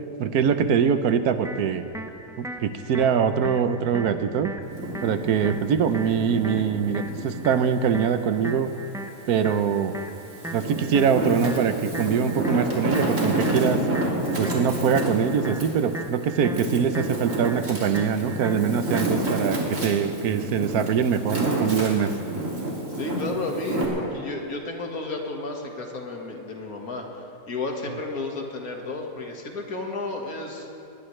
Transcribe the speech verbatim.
Porque es lo que te digo que ahorita, porque que quisiera otro, otro gatito, para que, pues digo, mi, mi, mi gatito está muy encariñada conmigo, pero así quisiera otro, ¿no? Para que conviva un poco más con ella, porque aunque quieras, pues uno juega con ellos y así, pero pues creo que, se, que sí les hace falta una compañía, ¿no? Que al menos sean dos para que se, que se desarrollen mejor, ¿no? Convivan más. Sí, claro, a mí, yo, yo tengo dos gatos más en casa de mi, de mi mamá. Igual siempre me gusta tener dos, porque siento que uno es